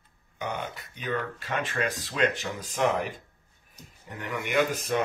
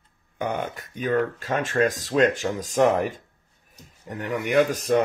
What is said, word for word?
uh, your contrast switch on the side, and then on the other side